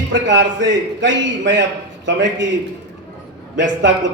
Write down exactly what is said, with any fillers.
इस प्रकार से कई मैं अब समय की व्यस्तता को